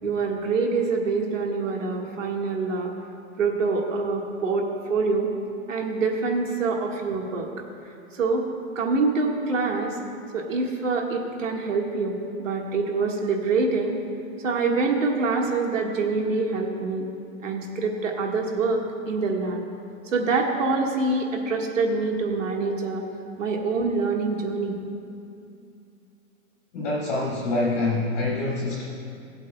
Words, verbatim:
Your grade is uh, based on your uh, final uh, proto uh, portfolio and defense uh, of your work. So coming to class, so if uh, it can help you, but it was liberating. So I went to classes that genuinely helped me and script others work in the lab. So that policy uh, trusted me to manage uh, my own learning journey. That sounds like an ideal system.